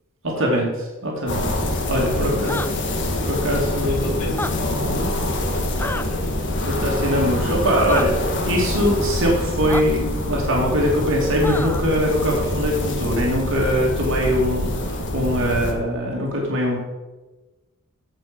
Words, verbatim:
Altamente, altamente. Olha, por acaso, por acaso não estou pensando. Assinamos. Opa, olha, isso sempre foi, lá está, uma coisa que eu pensei, mas nunca, nunca aprofundei como tu, nem nunca tomei um, um uh, nunca tomei um